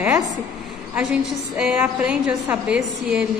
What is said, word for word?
a gente é, aprende a saber se ele